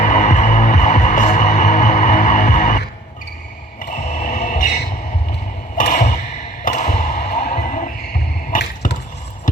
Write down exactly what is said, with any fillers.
(no speech)